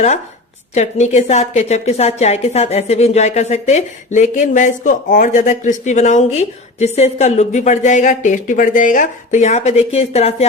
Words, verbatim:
चटनी के साथ, केचप के साथ, चाय के साथ ऐसे भी एंजॉय कर सकते हैं। लेकिन मैं इसको और ज्यादा क्रिस्पी बनाऊंगी जिससे इसका लुक भी बढ़ जाएगा, टेस्ट भी बढ़ जाएगा। तो यहाँ पे देखिए इस तरह से